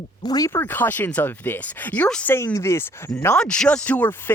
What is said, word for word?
repercussions of this. You're saying this not just to her face.